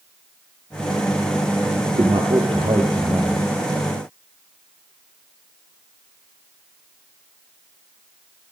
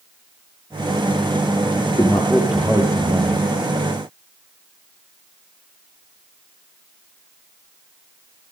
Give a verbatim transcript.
to my open heart and mind.